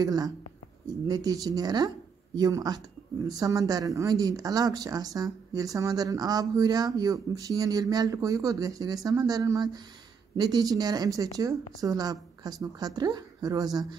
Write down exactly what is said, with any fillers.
नतीज नेरा यम अत समंदरन अंद अंद इलाक ये समंदरन आब हुराव यह शीन ये मेल्ट गो यह कोत गए समंदरन मज नतीज नेरा अम सह सैलाब खसन खतरे रोजान।